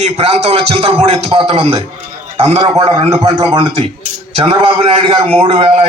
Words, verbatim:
ఈ ప్రాంతంలో చింతలపూడి ఎత్తిపోతలు ఉంది, అందరూ కూడా రెండు పంటలు పండుతాయి. చంద్రబాబు నాయుడు గారు మూడు వేల